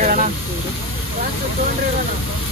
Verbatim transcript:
ಅಣ್ಣ